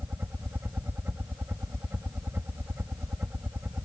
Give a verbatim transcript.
(no speech)